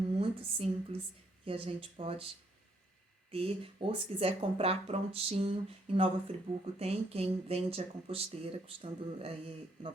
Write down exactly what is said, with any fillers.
muito simples e a gente pode ter, ou se quiser comprar prontinho, em Nova Friburgo tem quem vende a composteira, custando aí